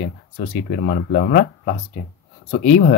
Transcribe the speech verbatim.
Ten so C two এর মান পেলাম আমরা প্লাস টেন। সো এইভাবে